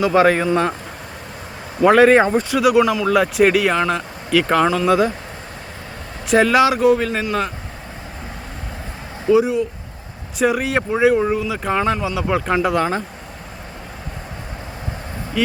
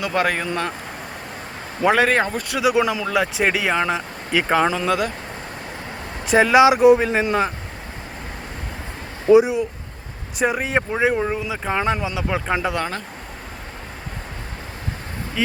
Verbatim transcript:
എന്ന് പറയുന്ന വളരെ ഔഷധ ഗുണമുള്ള ചെടിയാണ് ഈ കാണുന്നത്. ചെല്ലാർകോവിൽ നിന്ന് ഒരു ചെറിയ പുഴ ഒഴുകുന്ന കാണാൻ വന്നപ്പോൾ കണ്ടതാണ്.